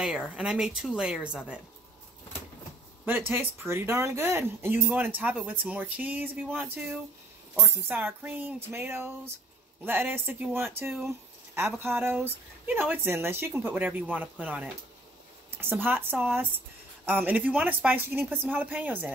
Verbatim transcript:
layer, and I made two layers of it. But it tastes pretty darn good. And you can go ahead and top it with some more cheese if you want to, or some sour cream, tomatoes, lettuce if you want to, avocados. You know, it's endless. You can put whatever you want to put on it. Some hot sauce. Um, and if you want to spice, you can even put some jalapenos in it.